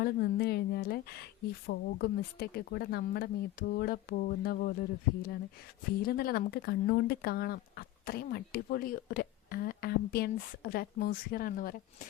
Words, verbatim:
നമ്മൾ നിന്ന് കഴിഞ്ഞാൽ ഈ ഫോഗും മിസ്റ്റൊക്കെ കൂടെ നമ്മുടെ മേത്തൂടെ പോകുന്ന പോലൊരു ഫീലാണ്. ഫീലെന്നല്ല, നമുക്ക് കണ്ണുകൊണ്ട് കാണാം. അത്രയും അടിപൊളി ഒരു ആംബിയൻസ്, ഒരു അറ്റ്മോസ്ഫിയർ ആണെന്ന് പറയാം.